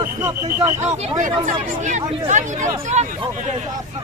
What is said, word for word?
Snapt hij dan af?